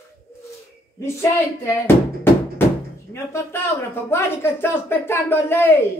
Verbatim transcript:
Mi sente? Signor fotografo, guardi che sto aspettando a lei!